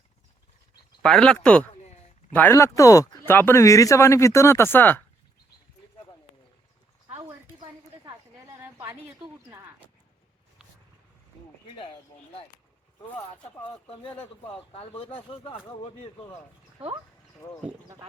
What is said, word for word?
भारी लागतो भारी लागतो तो आपण विहिरीचं पाणी पितो ना तसा. हा वरती पाणी कुठे साचलेलं नाही, पाणी येतो कुठं ना. तो आता कमी आला, तो काल बघितला असं वर येतो. हो.